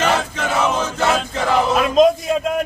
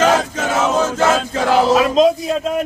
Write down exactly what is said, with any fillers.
जांच करावो जांच करावो मोदी अडानी